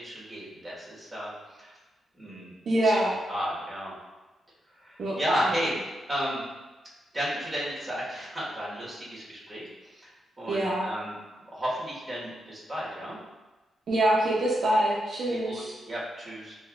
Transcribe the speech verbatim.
zu gehen. Das ist, äh, hm, Ja. ziemlich hart, ja. Ja, Total. hey, ähm, danke für deine Zeit. War 'n lustiges Gespräch und, Ja. ähm, hoffentlich dann bis bald, ja? Ja, okay, bis bald. Mach's gut. Tschüss. Ja, tschüss.